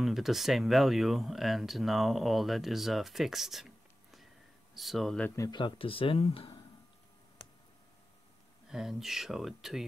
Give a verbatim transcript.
with the same value, and now all that is uh, fixed. So let me plug this in and show it to you.